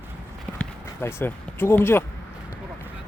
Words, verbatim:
나이스. 주고 움직여.